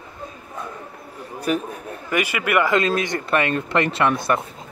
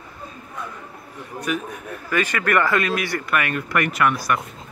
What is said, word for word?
So there should be like holy music playing with plane chant and stuff.